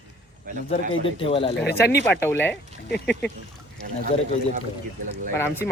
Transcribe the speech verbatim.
नजर कैदेत ठेवायला आले. घरच्यांनी पाठवलंय नजर कैदेत. पण आमची